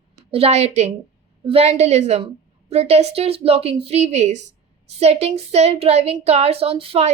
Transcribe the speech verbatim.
Rioting, vandalism, protesters blocking freeways, setting self driving cars on fire.